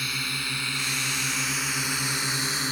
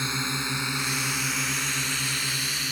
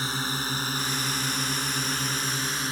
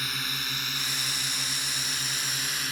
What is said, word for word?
(no speech)